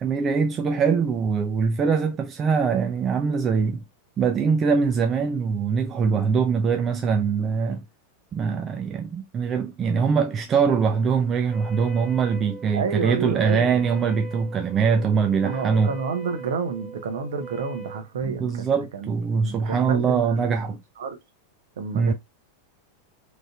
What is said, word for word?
أمير عيد صوته حلو و- والفرقة ذات نفسها يعني عاملة زي بادئين كده من زمان ونجحوا لوحدهم من غير مثلا ما ما- يعني من غير يعني هم اشتهروا لوحدهم ونجحوا لوحدهم، هم اللي ايوه بيكريتوا دول الأغاني، هم اللي بيكتبوا الكلمات، هم اللي كانوا بيلحنوا. كانوا اندر جراوند، كانوا اندر جراوند حرفيا. كان بالظبط، كان وسبحان كان مازن الله ما نجحوا. ظهرش لما مم. جه.